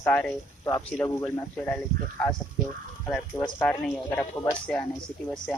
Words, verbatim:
Car है तो आप सीधा गूगल मैप से डायरेक्ट आ सकते हो। अगर आपके पास कार नहीं है, अगर आपको बस से आना है, सिटी बस से